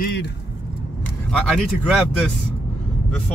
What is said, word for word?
I, I need to grab this before